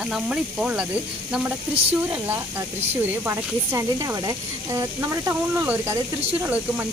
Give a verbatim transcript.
നമ്മളിപ്പോൾ ഉള്ളത് നമ്മുടെ തൃശ്ശൂരുള്ള തൃശ്ശൂർ വടക്കേ സ്റ്റാൻഡിൻ്റെ അവിടെ നമ്മുടെ ടൗണിലുള്ളവർക്ക് അതായത് തൃശ്ശൂരുള്ളവർക്ക്